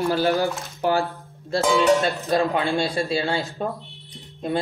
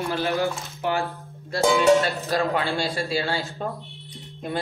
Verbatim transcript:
मतलब पाँच दस मिनट तक गर्म पानी में से देना है इसको।